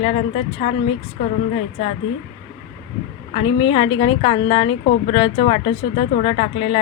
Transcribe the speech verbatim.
त्यानंतर छान मिक्स करून घ्यायचं आधी. आणि मी ह्या ठिकाणी कांदा आणि खोबऱ्याचं वाटणसुद्धा थोडं टाकलेलं आहे.